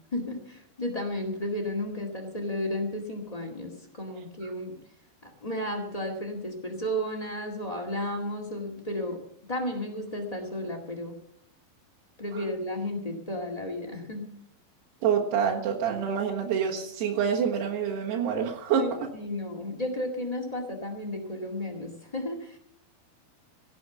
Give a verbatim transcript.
Yo también prefiero nunca estar sola durante cinco años, como que un- me adapto a diferentes personas o hablamos, o- pero también me gusta estar sola, pero prefiero la gente toda la vida. Total, total, no imagínate yo cinco años sin ver a mi bebé, me muero. Ay, sí, no, yo creo que nos pasa también de colombianos.